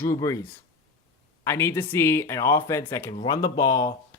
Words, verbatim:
Drew Brees. I need to see an offense that can run the ball